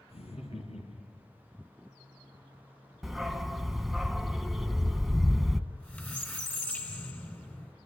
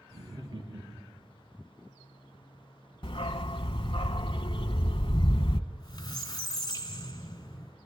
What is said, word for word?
(no speech)